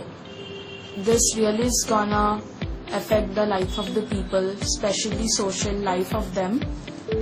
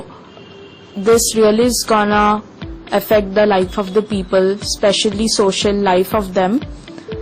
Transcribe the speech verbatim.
this really is gonna affect the life of the people, especially social life of them.